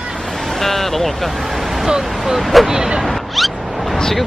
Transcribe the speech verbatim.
아, 뭐 먹을까? 저, 저 고기. 지금